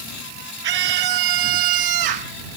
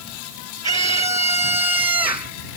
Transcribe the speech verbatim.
(no speech)